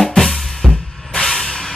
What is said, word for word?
(no speech)